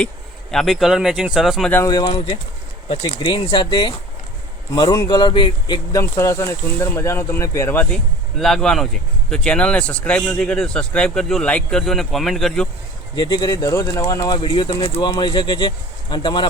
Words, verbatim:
આ બી colour matching સરસ મજાનું રહેવાનું છે। પછી ગ્રીન સાથે મરૂન કલર બી એકદમ સરસ અને સુંદર મજાનો તમને પહેરવાથી લાગવાનો છે। તો ચેનલને સબસ્ક્રાઈબ નથી કરી તો સબસ્ક્રાઈબ કરજો, લાઇક કરજો અને કોમેન્ટ કરજો, જેથી કરી દરરોજ નવા નવા વિડીયો તમને જોવા મળી શકે છે અને તમારા